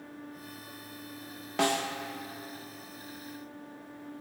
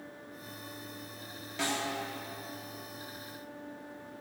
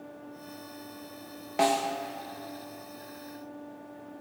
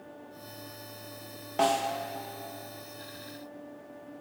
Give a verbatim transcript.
(no speech)